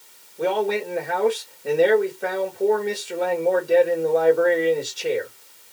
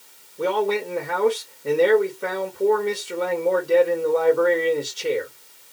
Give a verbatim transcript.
We all went in the house, and there we found poor Mister Langmore dead in the library in his chair.